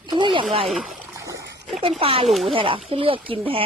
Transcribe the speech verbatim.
เลือกอย่างไรก็เป็นปลาหลูใช่หรอก็เลือกกินแท้